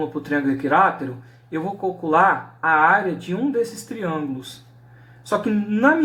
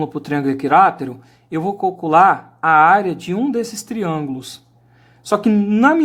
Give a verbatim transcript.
para o triângulo equilátero, eu vou calcular a área de um desses triângulos. Só que na